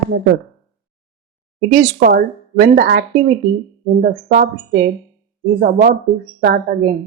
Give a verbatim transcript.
method. It is called when the activity in the stop state is about to start again.